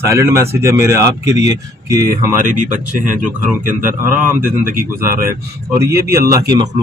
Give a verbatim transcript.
silent message है मेरे आपके लिए कि हमारे भी बच्चे हैं जो घरों के अंदर आराम से जिंदगी गुजार रहे हैं, और ये भी अल्लाह की मखलूक